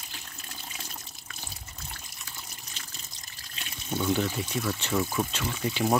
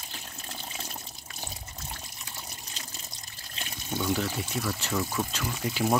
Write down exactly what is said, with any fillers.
বন্ধুরা দেখতে পাচ্ছ খুব চমৎকার একটি